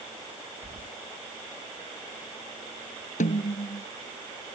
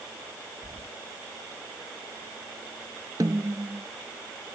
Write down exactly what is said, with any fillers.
(no speech)